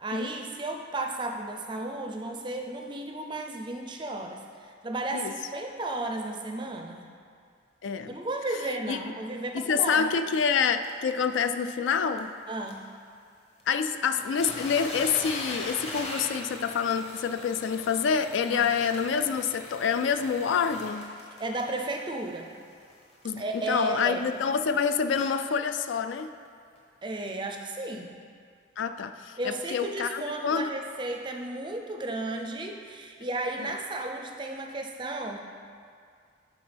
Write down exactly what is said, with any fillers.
Aí, se eu passar para o da saúde, vão ser no mínimo mais vinte horas. Trabalhar Isso. cinquenta horas na semana? Eu não vou viver, não. E, vou viver e você sabe o que, que, é, que acontece no final? Ah. Aí, as, nesse, esse, esse concurso aí que você está falando, que você está pensando em fazer, ele é no mesmo setor, é o mesmo órgão? É da prefeitura. É, então, é, aí, então você vai receber numa folha só, né? É, acho que sim. Ah, tá. Eu é porque o desconto cara... da receita é muito grande, e aí na saúde tem uma questão